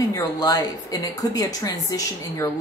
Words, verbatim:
in your life, and it could be a transition in your life.